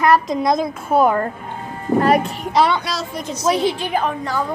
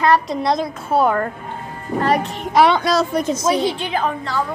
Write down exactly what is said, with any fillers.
tapped another car. Uh, I don't know if we can see. Wait, he did it on novel.